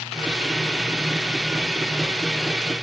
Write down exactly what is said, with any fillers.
(no speech)